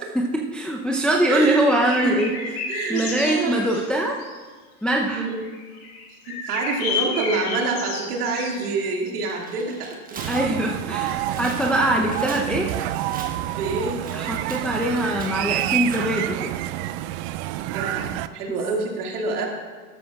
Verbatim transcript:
مش راضي يقول لي هو عمل ايه لغايه ما دقتها ملح. عارف الغلطة اللي عملها فعشان كده عايز ي- يعدلها. ايوه. عارفه بقى عالجتها بايه؟ بايه؟ حطيت عليها معلقتين زبادي كده. حلوة أوي، فكرة حلوة أوي.